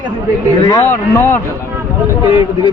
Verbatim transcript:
nor nor